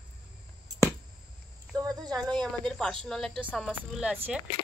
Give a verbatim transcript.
তোমরা তো জানোই আমাদের পার্সোনাল একটা সাবমার্সিবল আছে,